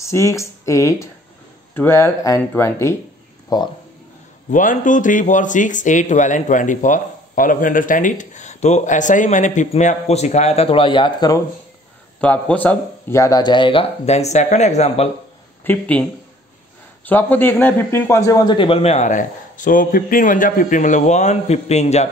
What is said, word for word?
six, eight, twelve and twenty-four. one, two, three, four, six, eight, twelve and twenty-four. All of you understand it? तो ऐसा ही मैंने fifth में आपको सिखाया था, थोड़ा याद करो तो आपको सब याद आ जाएगा. Then second example fifteen. सो आपको देखना है फिफ्टीन कौन से कौन से टेबल में आ रहा है. सो फिफ्टीन वन जा फिफ्टीन मतलब वन, फिफ्टीन जा